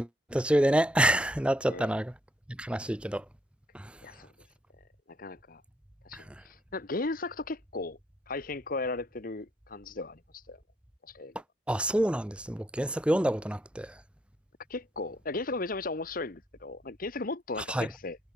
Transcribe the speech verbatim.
途中でね、なっちゃったのは悲しいけど。いや、そうですね。なかなか、確かに。なんか原作と結構改変加えられてる感じではありましたよね。確かに。あ、そうなんですね。僕原作読んだことなくて。なんか結構、いや原作めちゃめちゃ面白いんですけど、なんか原作もっとなんかはい。先生